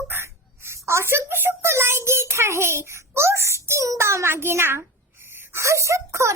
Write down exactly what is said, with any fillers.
অসুখ বিসুখ তো লাগিয়ে থাকে, পোষ কিংবা মাগে না।